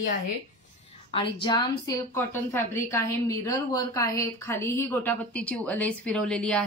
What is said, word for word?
आहे आणि जाम silk cotton fabric आहे, मिरर वर्क आहे, खालीही गोटापत्तीची लेस फिरवलेली आहे।